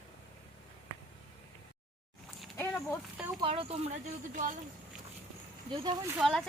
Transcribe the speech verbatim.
এখানে বসতেও পারো তোমরা, যেহেতু জল যেহেতু এখন জল আছে।